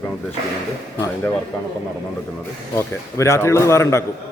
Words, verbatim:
ഉദ്ദേശിക്കുന്നുണ്ട്. അതിൻ്റെ വർക്കാണ് ഇപ്പം നടന്നുകൊണ്ടിരിക്കുന്നത്. ഓക്കെ, അപ്പോൾ രാത്രിയുള്ളത് വേറെ ഉണ്ടാക്കും.